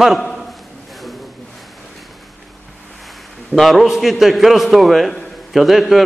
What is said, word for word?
فرق. На руските кръстове, където е